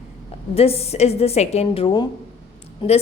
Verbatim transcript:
This is the second room. This